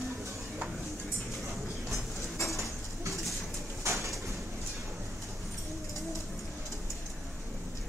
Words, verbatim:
(no speech)